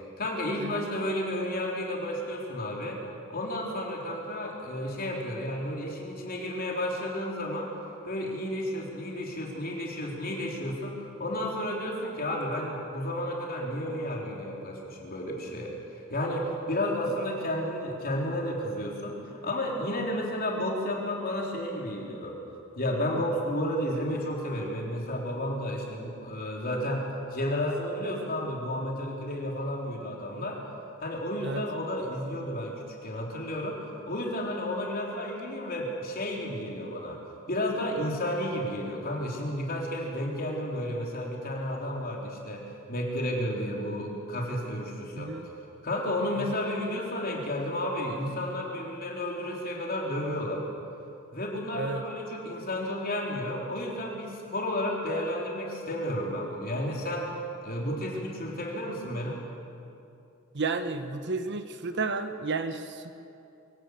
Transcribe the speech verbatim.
Kanka ilk başta böyle bir önyargıyla başlıyorsun abi. Ondan sonra kanka e, şey yapıyor yani böyle işin içine girmeye başladığın zaman böyle iyileşiyorsun, iyileşiyorsun, iyileşiyorsun, iyileşiyorsun. Ondan sonra diyorsun ki abi ben bu zamana kadar niye önyargıyla yaklaşmışım böyle bir şeye? Yani biraz aslında kendine, kendine de kızıyorsun. Ama yine de mesela boks yapmak bana şey gibi geliyor. Ya ben boks bu arada izlemeyi çok severim. Yani mesela babam da işte e, zaten jenerasyonu biliyorsun abi. Muhammed Ali Clay ile falan büyüdü adamlar. Hani o yüzden evet. O da izliyordu ben küçükken hatırlıyorum. O yüzden hani ona biraz daha ilgiliyim ve şey gibi geliyor bana. Biraz daha insani gibi geliyor kanka. Şimdi birkaç kere denk geldim böyle mesela bir tane adam vardı işte McGregor diye bu kafes dövüşçüsü. Kanka onun mesela bir videosuna denk geldim abi. İnsanlar birbirlerini öldüresiye kadar dövüyorlar. Ve bunlar evet. Bana böyle çok insancıl gelmiyor. O yüzden bir spor olarak değerlendirmek istemiyorum ben bunu. Yani sen e, bu tezimi çürütebilir misin benim? Yani bu tezini çürütemem. Yani